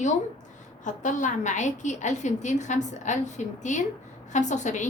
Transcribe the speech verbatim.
يوم هتطلع معاكي ألف ميتين خمسة ألف ميتين خمسة وسبعين